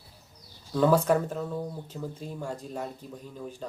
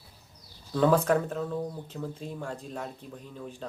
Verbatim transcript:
नमस्कार मित्रांनो, मुख्यमंत्री माझी लाडकी बहीण योजना